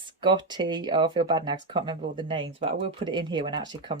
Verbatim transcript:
Scotty, oh, I feel bad now because I can't remember all the names, but I will put it in here when I actually come